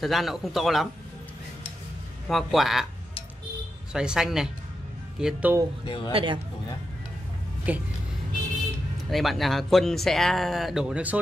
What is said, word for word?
Thời gian nó cũng không to lắm. Hoa quả, xoài xanh này, tía tô rất đẹp. Ok, đây bạn Quân sẽ đổ nước sốt